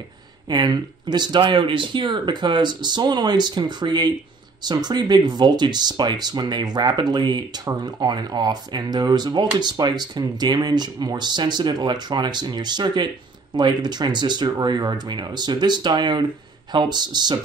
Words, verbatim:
And this diode is here because solenoids can create some pretty big voltage spikes when they rapidly turn on and off, and those voltage spikes can damage more sensitive electronics in your circuit, like the transistor or your Arduino. So this diode helps suppress